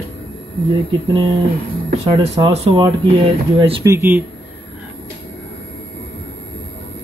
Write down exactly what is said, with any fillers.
ये कितने साढ़े सात सौ वाट की है जो एचपी की